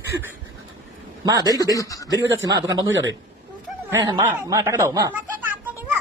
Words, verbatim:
মা দেরি দেরি দেরি হয়ে যাচ্ছে মা, দোকান বন্ধ হয়ে যাবে। হ্যাঁ হ্যাঁ মা মা টাকা দাও মা।